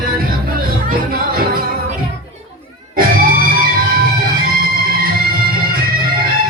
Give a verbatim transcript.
(no speech)